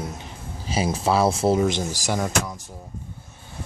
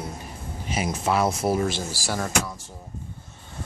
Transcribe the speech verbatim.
Hang file folders in the center console.